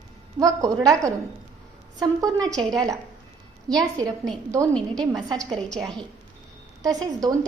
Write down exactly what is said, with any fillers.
व कोरडा करून संपूर्ण चेहऱ्याला या सिरपने दोन मिनिटे मसाज करायचे आहे. तसेच दोन